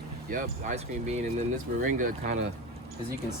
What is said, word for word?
Yep, ice cream bean, and then this moringa kind of, as you can see.